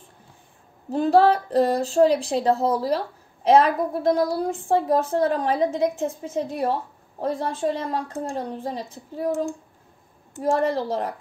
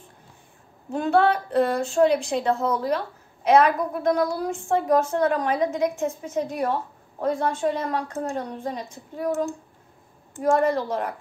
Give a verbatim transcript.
Bunda e, şöyle bir şey daha oluyor. Eğer Google'dan alınmışsa görsel aramayla direkt tespit ediyor. O yüzden şöyle hemen kameranın üzerine tıklıyorum. U R L olarak